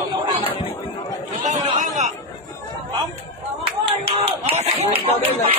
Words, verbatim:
Không.